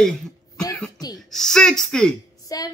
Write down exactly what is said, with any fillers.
fifty. sixty. seventy.